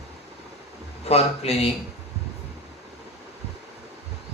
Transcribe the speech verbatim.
for cleaning.